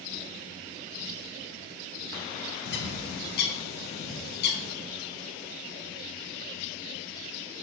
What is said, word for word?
(no speech)